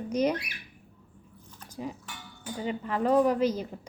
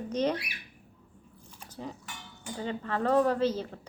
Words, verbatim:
দিয়ে আচ্ছা এটাকে ভালোভাবে ইয়ে করতে